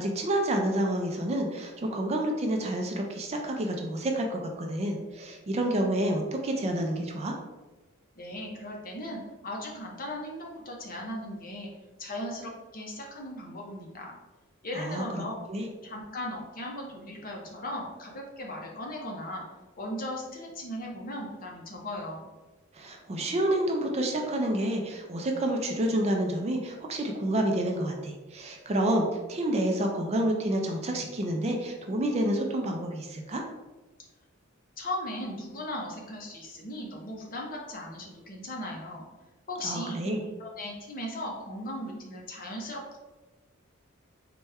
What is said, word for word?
아직 친하지 않은 상황에서는 좀 건강 루틴을 자연스럽게 시작하기가 좀 어색할 것 같거든. 이런 경우에 어떻게 제안하는 게 좋아? 네, 그럴 때는 아주 간단한 행동부터 제안하는 게 자연스럽게 시작하는 방법입니다. 예를 아, 들어서, 그렇게. 잠깐 어깨 한번 돌릴까요?처럼 가볍게 말을 꺼내거나 먼저 스트레칭을 해보면 부담이 적어요. 어, 쉬운 행동부터 시작하는 게 어색함을 줄여준다는 점이 확실히 공감이 되는 것 같아. 그럼 팀 내에서 건강 루틴을 정착시키는데 도움이 되는 소통 방법이 있을까? 처음엔 누구나 어색할 수 있으니 너무 부담 갖지 않으셔도 괜찮아요. 아, 혹시 그래. 이전에 팀에서 건강 루틴을 자연스럽게